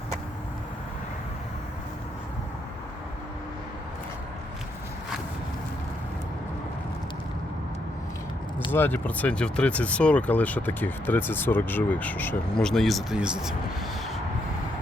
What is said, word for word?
Ззаді процентів тридцять сорок, але ще таких тридцять сорок живих, що ще можна їздити, їздити.